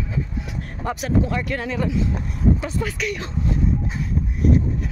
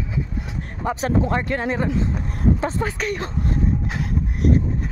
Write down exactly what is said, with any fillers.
Maapsan kong arkyo na ni ron. Paspas kayo.